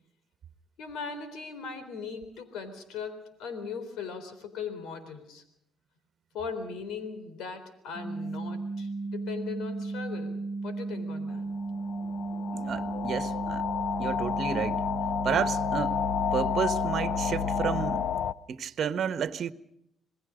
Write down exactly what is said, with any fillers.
Humanity might need to construct a new philosophical models for meaning that are not dependent on struggle. What do you think on that? Uh, yes, uh, you're totally right. Perhaps uh, purpose might shift from external achieve,